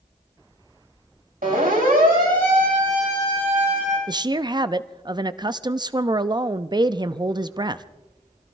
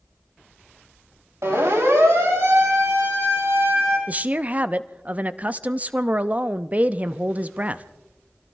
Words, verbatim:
The sheer habit of an accustomed swimmer alone bade him hold his breath.